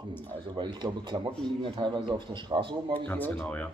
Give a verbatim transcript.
Also weil ich glaube, Klamotten liegen ja teilweise auf der Straße rum, habe ich gehört. Ganz genau, ja.